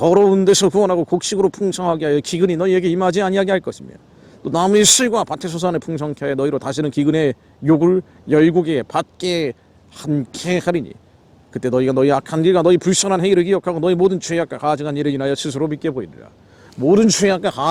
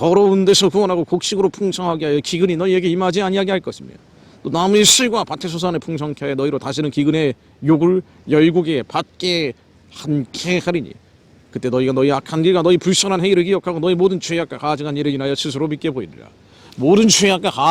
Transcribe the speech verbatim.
더러운 데서 구원하고 곡식으로 풍성하게 하여 기근이 너희에게 임하지 아니하게 할 것이며 또 나무의 실과 밭의 수산에 풍성케 하여 너희로 다시는 기근의 욕을 열국에 받게 함께 하리니 그때 너희가 너희 악한 일과 너희 불선한 행위를 기억하고 너희 모든 죄악과 가증한 일을 인하여 스스로 믿게 보이리라. 모든 죄악과